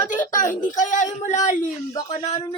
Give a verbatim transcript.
Ate, tayo, hindi kaya yung malalim. Baka na ano na